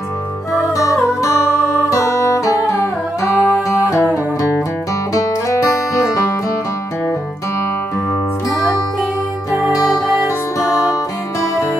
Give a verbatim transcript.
(no speech)